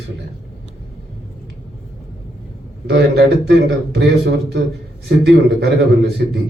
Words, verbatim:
ഇതോ എൻ്റെ അടുത്ത് എൻ്റെ പ്രിയ സുഹൃത്ത് സിദ്ധി ഉണ്ട്, കരകപല്ല് സിദ്ധി.